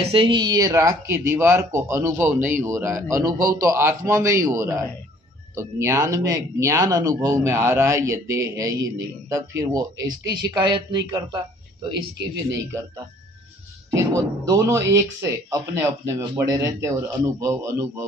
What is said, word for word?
ऐसे ही ये राग की दीवार को अनुभव नहीं हो रहा है, अनुभव तो आत्मा में ही हो रहा है। तो ज्ञान में, ज्ञान अनुभव में आ रहा है, ये देह है ही नहीं। तब फिर वो इसकी शिकायत नहीं करता तो इसकी भी नहीं करता, फिर वो दोनों एक से अपने अपने में पड़े रहते और अनुभव अनुभव